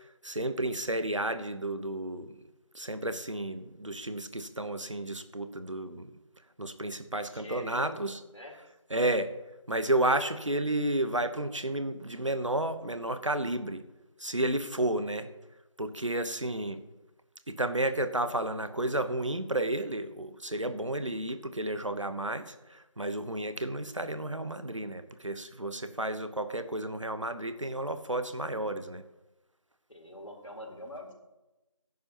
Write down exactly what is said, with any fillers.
sempre em Série A, de, do, do, sempre assim, dos times que estão assim, em disputa do, nos principais campeonatos. É, mas eu acho que ele vai para um time de menor, menor calibre, se ele for, né? Porque assim, e também é que eu estava falando, a coisa ruim para ele, seria bom ele ir porque ele ia jogar mais, mas o ruim é que ele não estaria no Real Madrid, né? Porque se você faz qualquer coisa no Real Madrid, tem holofotes maiores, né?